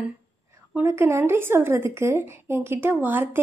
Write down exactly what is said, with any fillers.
உனக்கு நன்றி சொல்றதுக்கு என்கிட்ட வார்த்தை